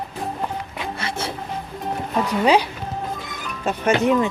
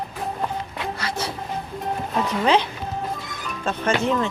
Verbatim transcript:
Chodź. Wchodzimy? To wchodzimy